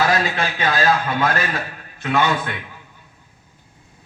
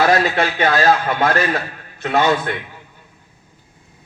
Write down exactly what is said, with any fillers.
निकल के आया हमारे चुनाव से